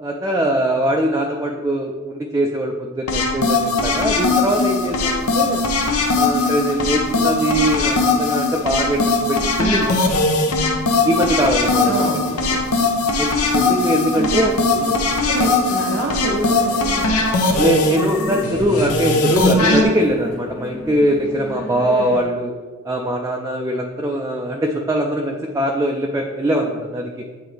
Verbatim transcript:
తర్వాత వాడు నాతో పాటు ఉండి చేసేవాడు పొద్దున్నే దీని తర్వాత ఏం చేసేదంటే నేను చేస్తున్నది అంటే బాగా పెట్టి ఈ మధ్య కావాలి ఎందుకంటే నేను ఒకసారి చెరువు అంటే చెరువు నదికి వెళ్ళాను అనమాట. మా ఇంటి దగ్గర మా బావ వాళ్ళు మా నాన్న వీళ్ళందరూ అంటే చుట్టాలందరూ కలిసి కారులో వెళ్ళి వెళ్ళామన్నమాట నదికి.